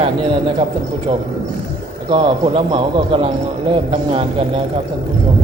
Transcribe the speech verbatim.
นี่นะครับท่านผู้ชมแล้วก็ผู้รับเหมาก็กำลังเริ่มทำงานกันแล้วครับท่านผู้ชม